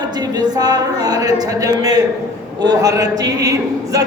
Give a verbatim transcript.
विसार छज में ओ हर चीज